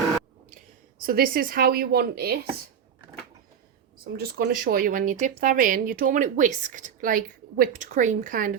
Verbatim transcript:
So this is how you want it. So I'm just going to show you when you dip that in. You don't want it whisked, like whipped cream kind